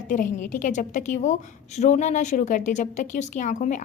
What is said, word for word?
रहेंगे, ठीक है, जब तक कि वो रोना ना शुरू कर दे, जब तक कि उसकी आंखों में